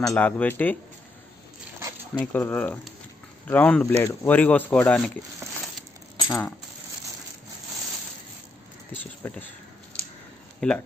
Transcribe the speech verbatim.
log పెట్టి మీకు round blade వరి కోసుకోవడానికి తీసేసి పెట్టేసి ఇలా